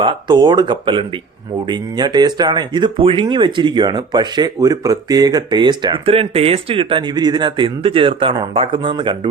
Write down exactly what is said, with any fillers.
തോട് കപ്പലണ്ടി മുടിഞ്ഞ ടേസ്റ്റ് ആണ്. ഇത് പുഴുങ്ങി വെച്ചിരിക്കുകയാണ്, പക്ഷെ ഒരു പ്രത്യേക ടേസ്റ്റ് ആണ്. ഇത്രയും ടേസ്റ്റ് കിട്ടാൻ ഇവർ ഇതിനകത്ത് എന്ത് ചേർത്താണ് ഉണ്ടാക്കുന്നതെന്ന് കണ്ടു